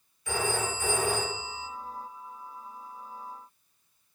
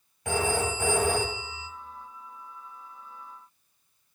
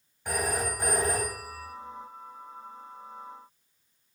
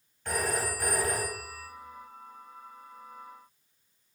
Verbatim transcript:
(no speech)